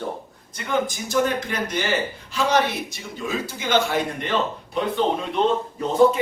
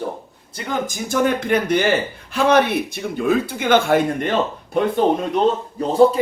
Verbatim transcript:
지금 진천 해피랜드에 항아리 지금 열두 개가 가 있는데요. 벌써 오늘도 여섯 개